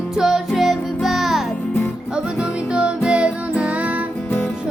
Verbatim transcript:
ছোট